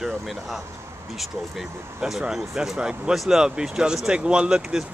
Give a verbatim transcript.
Gerald, man, the op, Bistro, baby. That's right. That's right. What's love, Bistro? Let's take one look at this.